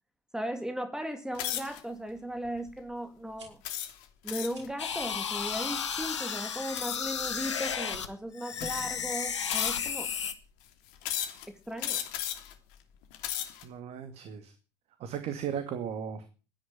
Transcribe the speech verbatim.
¿sabes? Y no parecía un gato, o sea, dice Valeria, es que no, no, no era un gato, o sea, se veía distinto, se veía como más menudito, con los brazos más largos, ¿sabes? Como extraño. No manches. O sea que sí era como